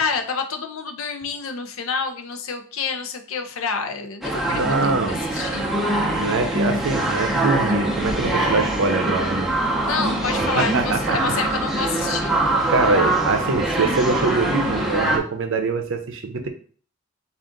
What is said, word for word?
Cara, tava todo mundo dormindo no final, e não sei o que, não sei o que. Eu falei, ah, eu nem ah, é que assim, como é que eu posso dar spoiler agora? Não, pode falar, é uma série que eu não vou assistir. Cara, assim, se você gostou do vídeo, eu recomendaria você assistir, porque tem